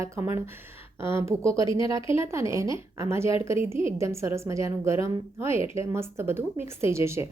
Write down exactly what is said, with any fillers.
ખમણ ભૂકો કરીને રાખેલા હતા ને એને આમાં જ એડ કરી દઈએ. એકદમ સરસ મજાનું ગરમ હોય એટલે મસ્ત બધું મિક્સ થઈ જશે.